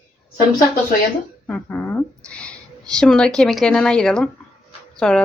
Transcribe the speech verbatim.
Sarımsak da soyalım. Hı hı. Şimdi bunları kemiklerinden ayıralım. Sonra